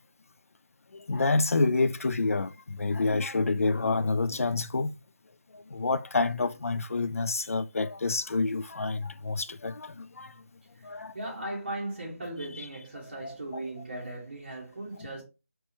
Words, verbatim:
That's a relief to hear. Maybe I should give her another chance go. What kind of mindfulness uh, practice do you find most effective? Yeah, I find simple breathing exercise to be incredibly helpful. Just